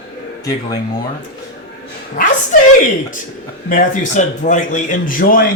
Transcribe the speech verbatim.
Giggling more. Prostate! Matthew said brightly, enjoying